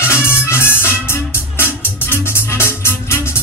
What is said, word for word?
(no speech)